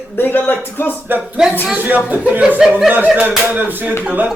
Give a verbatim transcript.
Ne Galacticos? Ya Türk işi yaptık diyorsa bunlar işte böyle bir şey diyorlar.